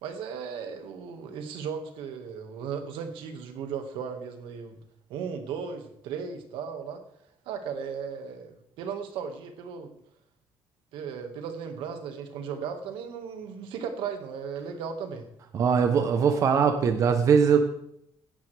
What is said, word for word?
Mas é o- esses jogos que os antigos, os God of War mesmo, aí, o um, dois, três, tal, lá. Ah, cara, é pela nostalgia, pelo, pe- pelas lembranças da gente quando jogava, também não, não fica atrás, não. É legal também. Ó, eu vou, eu vou falar, Pedro, às vezes eu